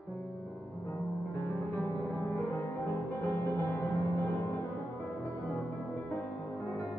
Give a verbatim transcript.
(no speech)